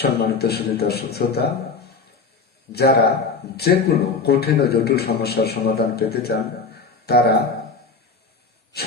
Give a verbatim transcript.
সম্মানিত সুধী দর্শক শ্রোতা, যারা যে কোনো কঠিন ও জটিল সমস্যার সমাধান পেতে চান তারা